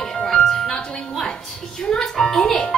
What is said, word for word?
Right. Not doing what? You're not in it.